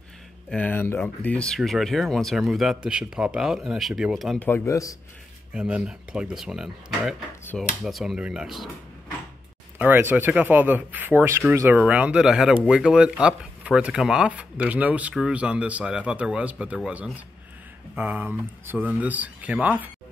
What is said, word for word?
And um, these screws right here, once I remove that, this should pop out, and I should be able to unplug this and then plug this one in. All right, so that's what I'm doing next. All right, so I took off all the four screws that were around it. I had to wiggle it up for it to come off. There's no screws on this side. I thought there was, but there wasn't. Um, so then this came off.